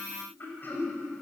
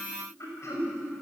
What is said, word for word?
(no speech)